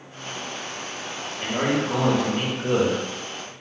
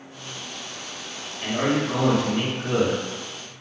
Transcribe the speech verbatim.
And are you going to make good?